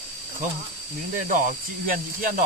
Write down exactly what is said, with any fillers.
Không, miếng đây đỏ, chị Huyền, chị Thiên đỏ.